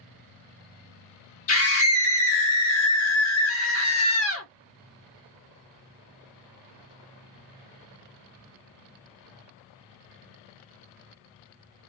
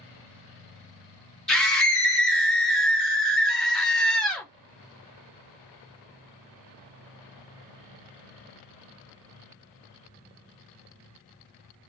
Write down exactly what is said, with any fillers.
(no speech)